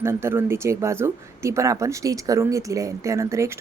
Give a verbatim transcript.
नंतर रुंदीची एक बाजू ती पण आपण स्टिच करून घेतलेली आहे. त्यानंतर एक